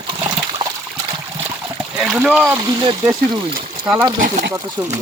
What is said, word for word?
এগুলো বিলের দেশি রুই, কালার দেখুন কত সুন্দর।